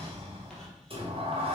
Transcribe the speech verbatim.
(no speech)